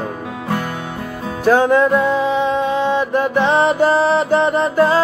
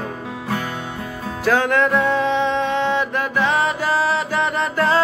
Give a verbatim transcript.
Da da da da da da da da.